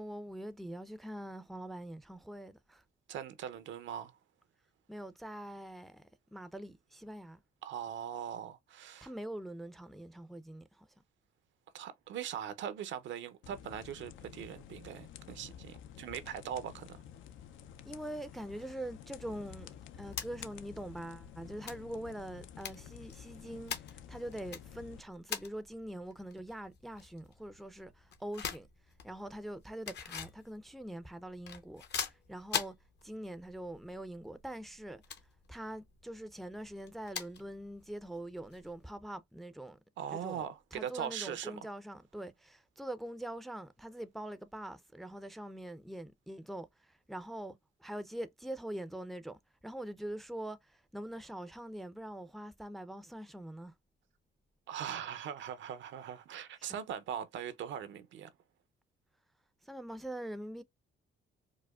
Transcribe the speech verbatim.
我五月底要去看黄老板演唱会的。在在伦敦吗？没有，在马德里，西班牙。哦，他没有伦敦场的演唱会，今年好像。他为啥呀？他为啥不在英国？他本来就是本地人，不应该更吸睛，就没排到吧？可能。因为感觉就是这种呃歌手，你懂吧？就是他如果为了呃吸吸睛，他就得分场次，比如说今年我可能就亚亚巡或者说是欧巡，然后他就他就得排，他可能去年排到了英国，然后今年他就没有英国，但是他就是前段时间在伦敦街头有那种 pop up 那种，哦，那种他坐在那种公交上，对，坐在公交上，他自己包了一个 bus， 然后在上面演演奏，然后还有街街头演奏那种，然后我就觉得说能不能少唱点，不然我花三百磅算什么呢？三百磅大约多少人民币啊？三百磅现在人民币